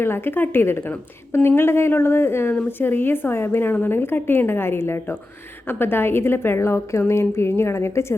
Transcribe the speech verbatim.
ാക്കി cut ചെയ്തെടുക്കണം. അപ്പം നിങ്ങളുടെ കയ്യിലുള്ളത് നമ്മൾ ചെറിയ സോയാബീൻ ആണെന്നുണ്ടെങ്കിൽ കട്ട് ചെയ്യേണ്ട കാര്യമില്ല കേട്ടോ. അപ്പോൾ ദാ ഇതിലെ വെള്ളമൊക്കെ ഒന്ന് ഞാൻ പിഴിഞ്ഞ് കളഞ്ഞിട്ട്